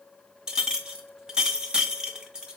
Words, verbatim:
(no speech)